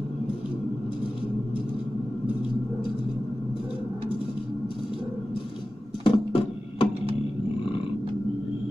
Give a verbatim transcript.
(no speech)